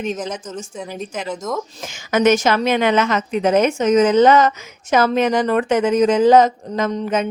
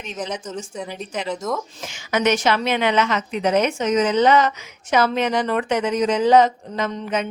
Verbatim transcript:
ನೀವೆಲ್ಲ ತೋರಿಸ್ತಾ ನಡೀತಾ ಇರೋದು ಅಂದರೆ ಶಾಮಿಯಾನ ಎಲ್ಲ ಹಾಕ್ತಿದ್ದಾರೆ. ಸೊ ಇವರೆಲ್ಲ ಶಾಮಿಯಾನ ನೋಡ್ತಾ ಇದ್ದಾರೆ. ಇವರೆಲ್ಲ ನಮ್ಮ ಗಂಡ